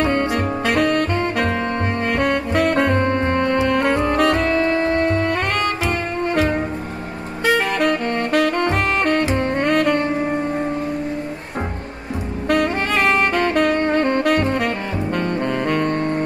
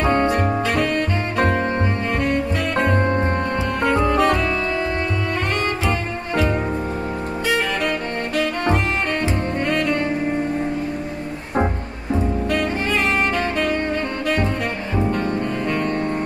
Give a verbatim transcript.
(no speech)